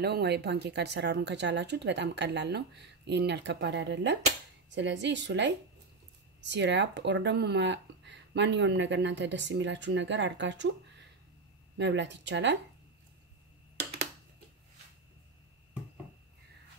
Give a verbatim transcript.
ነው ወይ ፓንኬክ አሰራሩን ከቻላችሁት በጣም ቀላል ነው ይሄን ያልከባድ አይደለም ስለዚህ እሱ ላይ ሲራፕ ኦር ደግሞ ማንኛውንም ነገር እናንተ ደስ የሚላችሁ ነገር አርጋችሁ መብላት ይቻላል